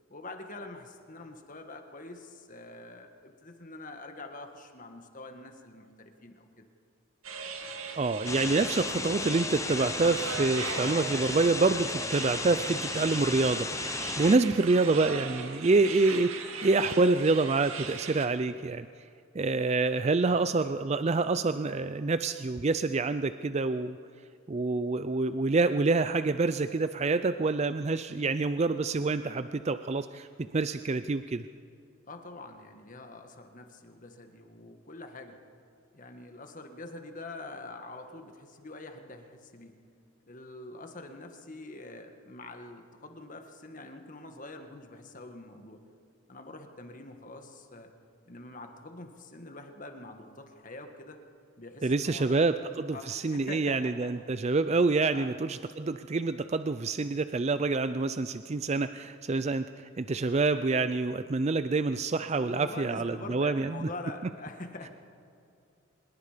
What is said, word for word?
وبعد كده لما حسيت ان انا مستواي بقى كويس، آه، ابتديت ان انا ارجع بقى اخش مع مستوى الناس المحترفين او كده. آه، يعني نفس الخطوات اللي أنت اتبعتها في في تعلُّمك للبرمجة برضه اتبعتها في حتّة تعلُّم الرياضة. بمناسبة الرياضة بقى يعني إيه إيه إيه إيه أحوال الرياضة معاك وتأثيرها عليك يعني؟ آآ هل لها أثر ل لها أثر ن نفسي وجسدي عندك كده و و و ولها ولها حاجة بارزة كده في حياتك والّا ما لهاش يعني هي مجرّد بس هواية أنت حبيتها وخلاص بتمارس الكاراتيه وكده؟ اه طبعا يعني ليها اثر نفسي وجسدي وكل حاجه. يعني الاثر الجسدي ده على طول بتحس بيه واي حد هيحس بيه. الاثر النفسي آه، مع التقدم بقى في السن، يعني ممكن وانا صغير ما كنتش بحس قوي بالموضوع، انا بروح التمرين وخلاص. آه، انما مع التقدم في السن الواحد بقى مع ضغوطات الحياه وكده أنت بيحس ان لسه هو شباب، تقدُّم في السِن إيه يعني ده أنت شباب أوي يعني، ما تقولش تقدُّم كلمة تقدُّم في السِن دي خلّيها الراجل عنده مثلًا ستين سَنة، سبعين سَنة، أنت أنت شباب ويعني وأتمنى لك دايمًا الصحة والعافية والله على لسه برضه الدوام يعني يعني. الموضوع لا